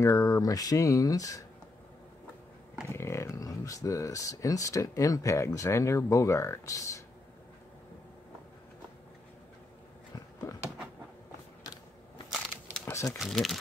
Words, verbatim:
Machines. And who's this? Instant Impact, Xander Bogaerts. What's that getting